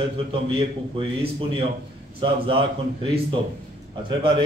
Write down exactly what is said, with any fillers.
četvrtom vijeku koji je ispunio sav zakon Hristov. A treba